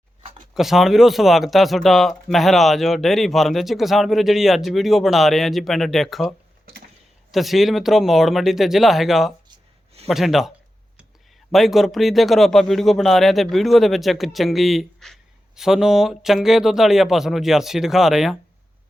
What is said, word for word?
ਕਿਸਾਨ ਵੀਰੋ ਸਵਾਗਤ ਹੈ ਤੁਹਾਡਾ ਮਹਿਰਾਜ ਡੇਅਰੀ ਫਾਰਮ ਦੇ ਵਿੱਚ। ਕਿਸਾਨ ਵੀਰੋ ਜਿਹੜੀ ਅੱਜ ਵੀਡੀਓ ਬਣਾ ਰਹੇ ਹਾਂ ਜੀ ਪਿੰਡ ਡਿੱਖ, ਤਹਿਸੀਲ ਮਿੱਤਰੋ ਮੌੜ ਮੰਡੀ ਤੇ ਜ਼ਿਲ੍ਹਾ ਹੈਗਾ ਬਠਿੰਡਾ। ਬਾਈ ਗੁਰਪ੍ਰੀਤ ਦੇ ਘਰੋਂ ਆਪਾਂ ਵੀਡੀਓ ਬਣਾ ਰਹੇ ਹਾਂ ਤੇ ਵੀਡੀਓ ਦੇ ਵਿੱਚ ਇੱਕ ਚੰਗੀ ਤੁਹਾਨੂੰ ਚੰਗੇ ਦੁੱਧ ਵਾਲੀ ਆਪਾਂ ਤੁਹਾਨੂੰ ਜਰਸੀ ਦਿਖਾ ਰਹੇ ਹਾਂ।